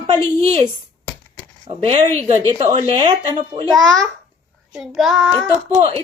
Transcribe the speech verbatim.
Palihis. Oh, very good. Ito ulit. Ano po ulit? Ito po.